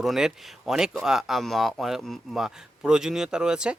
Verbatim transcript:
পূরণের অনেক প্রয়োজনীয়তা রয়েছে।